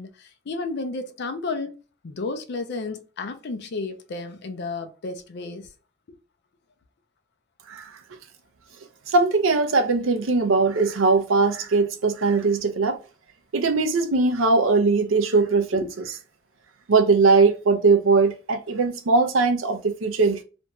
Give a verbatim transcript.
Even when they stumble, those lessons often shape them in the best ways. Something else I've been thinking about is how fast kids' personalities develop. It amazes me how early they show preferences, what they like, what they avoid, and even small signs of their future interests.